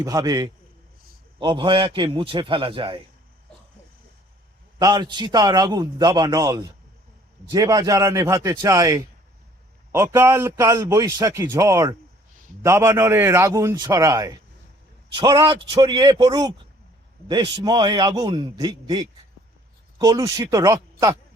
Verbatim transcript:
কিভাবে অভয়াকে মুছে ফেলা যায়। তার চিতার আগুন দাবানল যে বা যারা নেভাতে চায়, অকাল কাল বৈশাখী ঝড় দাবানলের আগুন ছড়ায়। ছড়াক ছড়িয়ে পড়ুক দেশময় আগুন, ধিক ধিক কলুষিত রক্তাক্ত